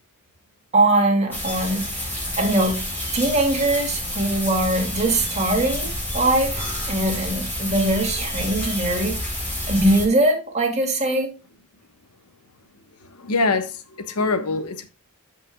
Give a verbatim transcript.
on on I don't know teenagers who are just starting life, and, and they're very strange, very abusive, like you say. Yes, it's horrible. It's